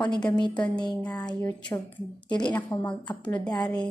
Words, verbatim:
ako ni gamiton ning uh, YouTube. Dili na ko mag-upload ari